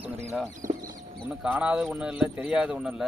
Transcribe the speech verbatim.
பண்ணுறீங்களா? ஒன்றும் காணாத ஒன்றும் இல்லை, தெரியாத ஒன்றும் இல்லை.